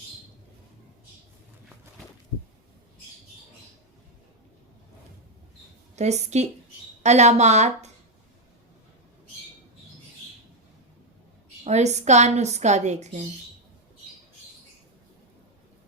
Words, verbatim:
तो इसकी अलामात और इसका नुस्खा देख लें।